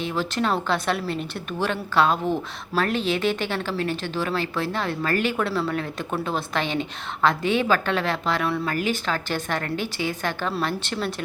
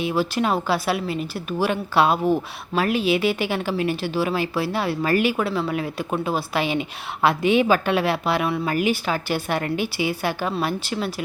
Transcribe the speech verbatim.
వచ్చిన అవకాశాలు మీ నుంచి దూరం కావు. మళ్ళీ ఏదైతే కనుక మీ నుంచి దూరం అయిపోయిందో అవి మళ్ళీ కూడా మిమ్మల్ని వెతుక్కుంటూ వస్తాయని. అదే బట్టల వ్యాపారం మళ్ళీ స్టార్ట్ చేశారండి. చేశాక మంచి మంచి